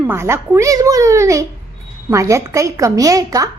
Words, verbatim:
मला कुणीच बोलवलं नाही. माझ्यात काही कमी आहे का?